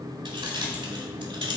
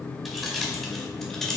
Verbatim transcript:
(no speech)